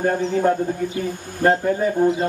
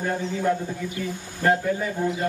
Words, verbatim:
ਦੀ ਮਦਦ ਕੀਤੀ। मैं पहले बोल जा